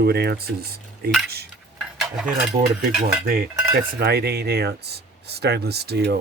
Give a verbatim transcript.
fluid ounces each. And then I bought a big one there. That's an eighteen ounce stainless steel